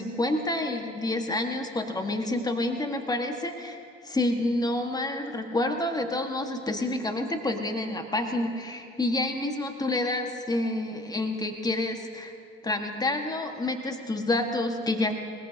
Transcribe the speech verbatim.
cincuenta y diez años, cuatro mil ciento veinte me parece. Si no mal recuerdo, de todos modos específicamente, pues viene en la página. Y ya ahí mismo tú le das eh, en que quieres tramitarlo, metes tus datos que ya